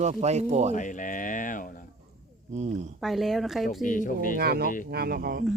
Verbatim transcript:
ก็ไปก่อนไปแล้วนะอืมไปแล้วนะคะเอฟซีโชคดีโชคดีงามเนาะงามเนาะเขา